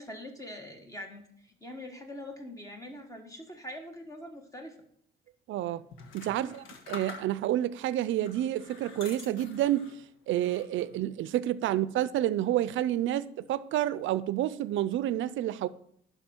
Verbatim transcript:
خلّيته ي يعني يعمل الحاجة اللي هو كان بيعملها، فبيشوف الحياة بوجهة نظر مختلفة. آه، أنتِ عارفة آآ أنا هاقول لِك حاجة هي دي فكرة كويسة جدًا آآ آآ ال الفكر بتاع المسلسل إن هو يخلّي الناس تفكّر أو تبُص بمنظور الناس اللي حو